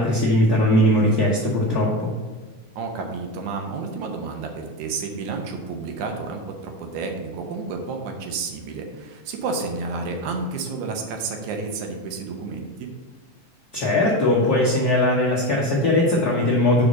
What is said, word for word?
che si limitano al minimo richiesto, purtroppo. Ho capito, ma un'ultima domanda per te. Se il bilancio pubblicato è un po' troppo tecnico, comunque poco accessibile, si può segnalare anche solo la scarsa chiarezza di questi documenti? Certo, puoi segnalare la scarsa chiarezza tramite il modulo